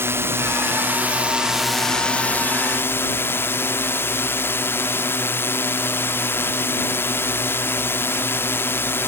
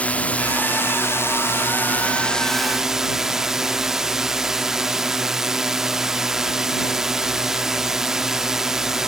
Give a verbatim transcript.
(no speech)